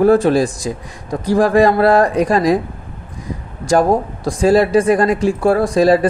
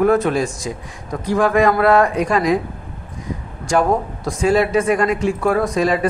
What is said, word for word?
গুলো চলে এসছে। তো কিভাবে আমরা এখানে যাব, তো সেল অ্যাড্রেস এখানে ক্লিক করো, সেল অ্যাড্রেস